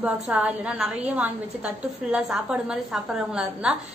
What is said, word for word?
பாக்ஸா இல்லைன்னா நிறைய வாங்கி வச்சு தட்டு ஃபுல்லாக சாப்பாடு மாதிரி சாப்பிட்றவங்களா இருந்தால்